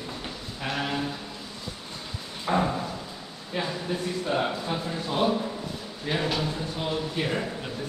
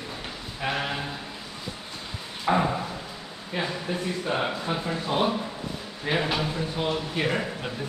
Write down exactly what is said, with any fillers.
And uh, yeah, this is the conference hall. We have a conference hall here, but this